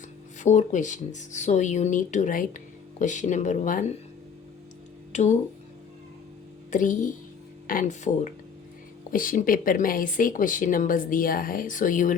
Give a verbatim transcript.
four questions. So you need to write question number one, two, three and four. Question paper में ऐसे ही question numbers दिया है. So you will